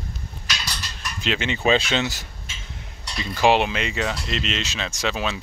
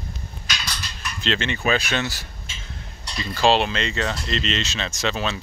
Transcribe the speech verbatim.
If you have any questions, you can call Omega Aviation at seven one